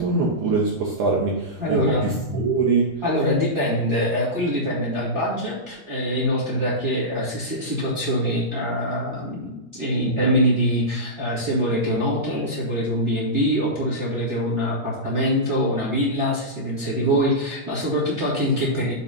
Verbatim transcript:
oppure spostarmi in un po' più Allora, fuori? allora dipende, eh, quello dipende dal budget e inoltre da che eh, si- si- situazioni ehm, in termini di eh, se volete un hotel, se volete un B and B oppure se volete un appartamento, una villa, se siete in sé di voi, ma soprattutto anche in che periodo.